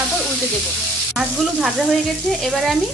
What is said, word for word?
তারপর উল্টে দেবো। মাছগুলো ভাজা হয়ে গেছে, এবারে আমি